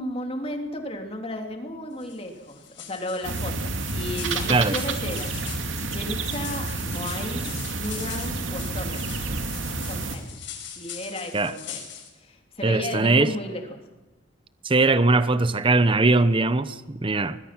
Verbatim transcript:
monumento, pero lo nombra desde muy, muy lejos. O sea, luego de las fotos. Y las claro. Cuestiones eran, Yericha, Moai, Yuan, Puerto Rico. Y era eso. Claro. Se veía muy lejos. Sí, era como una foto sacada de un avión, digamos. Mira,